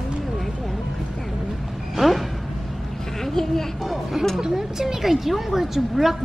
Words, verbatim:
응? 아니야. 동치미가 이런 거일 줄 몰랐고